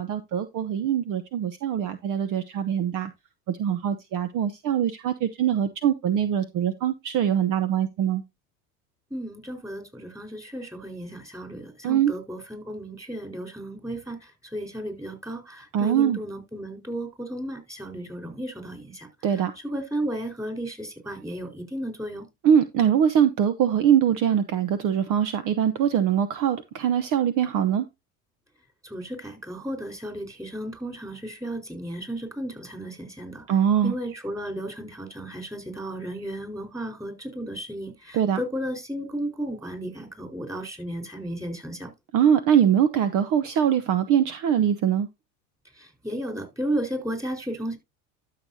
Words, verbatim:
到德国和印度的政府效率啊，大家都觉得差别很大。我就很好奇啊，这种效率差距真的和政府内部的组织方式有很大的关系吗？嗯，政府的组织方式确实会影响效率的。像嗯，德国分工明确，流程规范，所以效率比较高。那印度哦，呢，部门多，沟通慢，效率就容易受到影响。对的。社会氛围和历史习惯也有一定的作用。嗯，那如果像德国和印度这样的改革组织方式啊，一般多久能够靠看到效率变好呢？组织改革后的效率提升，通常是需要几年甚至更久才能显现的，因哦，为除了流程调整，还涉及到人员、文化和制度的适应。对的。德国的新公共管理改革五到十年才明显成效。哦，那有没有改革后效率反而变差的例子呢？也有的，比如有些国家去中心